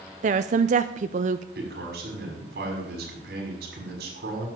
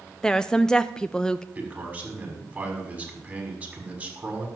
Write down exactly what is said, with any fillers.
There are some deaf people who Carson and five of his companions commenced crawling